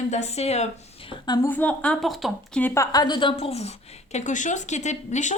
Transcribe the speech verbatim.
d'assez... Euh, un mouvement important, qui n'est pas anodin pour vous. Quelque chose qui était... Les choses